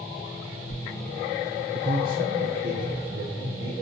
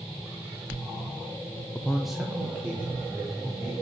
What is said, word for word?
One seven K.